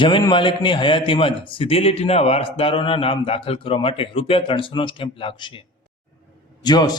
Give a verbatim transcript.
જમીન માલિકની હયાતીમાં જ સીધી લીટીના વારસદારોના નામ દાખલ કરવા માટે રૂપિયા ત્રણસોનો સ્ટેમ્પ લાગશે. જો